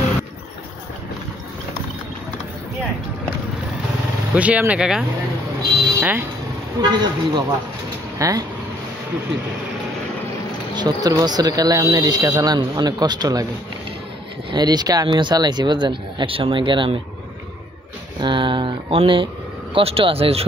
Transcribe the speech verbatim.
খুশি আপনি কাকা? হ্যাঁ বাবা, হ্যাঁ সত্তর বছরের কালে আপনি রিক্সা চালান, অনেক কষ্ট লাগে। এই রিক্সা আমিও চালাইছি বুঝছেন, এক সময় গ্রামে। অনেক কষ্ট আছে।